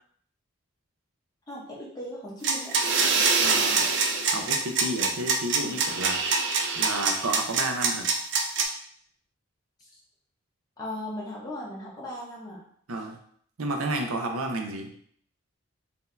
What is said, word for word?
Không, ép pê tê ở Hồ Chí Minh ạ. Học ép pê tê ở thế ví dụ như kiểu là là cậu học có ba năm hả? Ờ, mình học đúng rồi, mình học có ba năm à. Ờ, nhưng mà cái ngành cậu học đó là ngành gì?